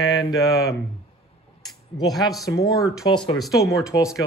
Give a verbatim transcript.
And um, we'll have some more twelve scale. There's still more twelve scale